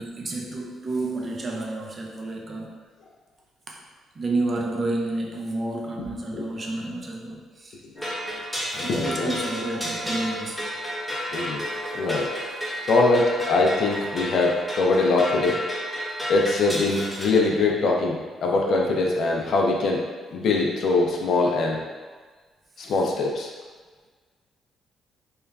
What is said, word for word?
it's a two, two potential line of self like uh, then you are growing like more confidence and devotion and self. Right. So, all right, I think we have covered a lot today. It's uh, been really great talking about confidence and how we can build it through small and small steps.